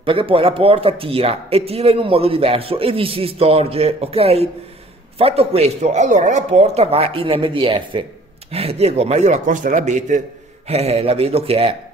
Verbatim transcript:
perché poi la porta tira e tira in un modo diverso e vi si storge, ok? Fatto questo, allora la porta va in M D F. Eh, Diego, ma io la costa dell'abete eh, la vedo che è